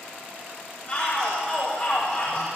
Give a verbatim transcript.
(no speech)